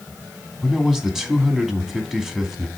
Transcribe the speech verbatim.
When it was the two hundred fifty-fifth